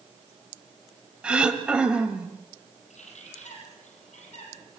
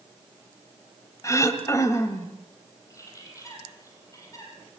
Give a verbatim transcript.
(no speech)